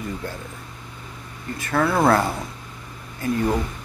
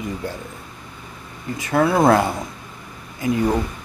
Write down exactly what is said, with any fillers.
do better. You turn around and you